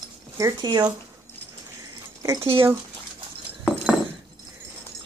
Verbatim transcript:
Here, Teal. Here, Teal.